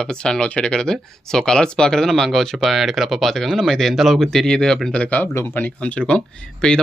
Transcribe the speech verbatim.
ஸ்டாண்டில் வச்சு எடுக்கிறது. ஸோ கலர்ஸ் பார்க்குறது நம்ம அங்கே வச்சு எடுக்கிறப்ப பார்த்துக்கோங்க. நம்ம இது எந்த அளவுக்கு தெரியுது அப்படின்றதுக்காக ப்ளூம் பண்ணி காமிச்சிருக்கோம். இப்போ இதை